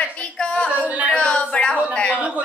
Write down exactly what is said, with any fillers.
प्रतीक का उम्र बड़ा होता है।